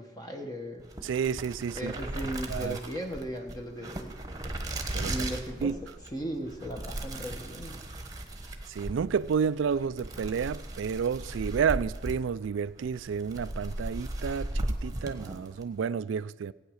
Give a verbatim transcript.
Fighter. Sí, sí, sí, sí. Se los viejos de antes los de... Los tipos, sí, se la pasan re bien. Sí, nunca he podido entrar a los juegos de pelea, pero sí, ver a mis primos divertirse en una pantallita chiquitita, no, son buenos viejos tiempos.